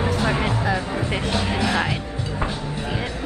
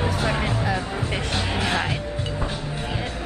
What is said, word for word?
assortment of fish inside. See it?